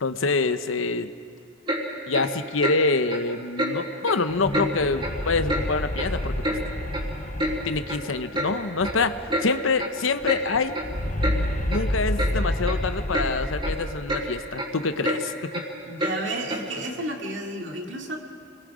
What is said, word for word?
Entonces, eh, ya si quiere, no, bueno, no creo que vaya a ocupar una piñata porque pues tiene quince años. No, no, espera, siempre, siempre hay, nunca es demasiado tarde para hacer piñatas en una fiesta. ¿Tú qué crees? Ya ves, es que eso es lo que yo digo, incluso